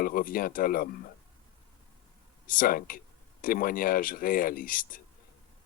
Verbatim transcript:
revient à l'homme. cinq. Témoignage réaliste.